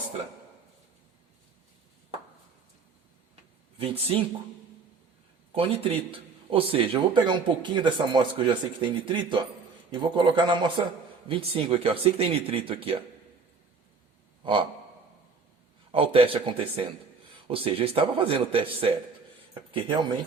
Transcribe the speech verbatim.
vinte e cinco com nitrito. Ou seja, eu vou pegar um pouquinho dessa amostra que eu já sei que tem nitrito, ó, e vou colocar na amostra vinte e cinco aqui, ó. Sei que tem nitrito aqui, ó. Ó. Ó o teste acontecendo. Ou seja, eu estava fazendo o teste certo. É porque realmente